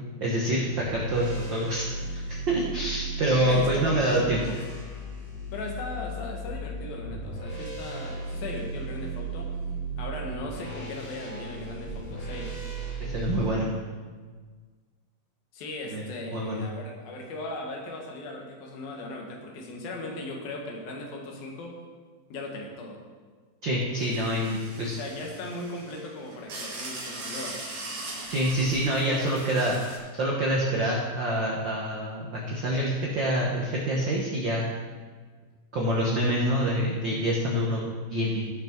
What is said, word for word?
es decir, sacar todos los logros. Pero pues no me ha dado tiempo. Pero está, está, está divertido, la neta. O sea, sí está, sí se divertido el Grand Theft Auto. Ahora no sé con qué nos vayan a venir el Grand Theft Auto seis. Ese es muy bueno. Sí, este. Muy bueno. A ver, a ver qué va, a ver qué va a salir, a ver qué cosas nuevas le van a meter. Porque sinceramente yo creo que el Grand Theft Auto cinco ya lo tenía todo. Sí, sí, no hay. Pues... O sea, ya está muy completo como para que lo tengan. Sí, sí, sí, no, ya solo queda, solo queda esperar a, a, a que salga el G T A, el G T A seis y ya, como los memes, ¿no? De, de ya está uno bien